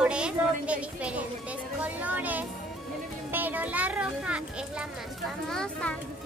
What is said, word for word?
flores de diferentes colores, pero la roja es la más famosa.